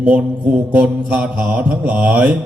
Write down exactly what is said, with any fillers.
มนต์คู่กลคาถาทั้งหลาย